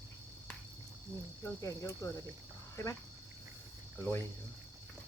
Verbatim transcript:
เครื่องแกงเยอะเกินเลยดิใช่ไหมอร่อย